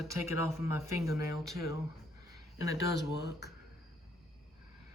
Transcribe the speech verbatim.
I take it off with my fingernail too, and it does work.